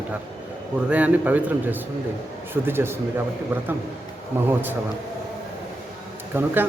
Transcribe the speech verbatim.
అంటారు. హృదయాన్ని పవిత్రం చేస్తుంది, శుద్ధి చేస్తుంది. కాబట్టి వ్రతం మహోత్సవం కనుక